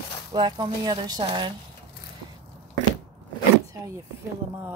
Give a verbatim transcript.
black on the other side. That's how you fill them up.